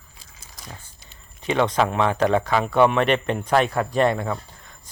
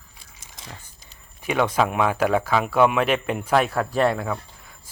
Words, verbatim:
ที่เราสั่งมาแต่ละครั้งก็ไม่ได้เป็นไส้คัดแยกนะครับ